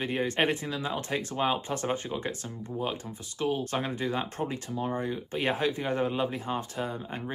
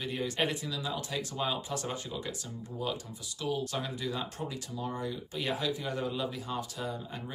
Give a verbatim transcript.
videos. Editing them, that'll take a while. Plus, I've actually got to get some work done for school. So I'm going to do that probably tomorrow. But yeah, hope you guys have a lovely half term and really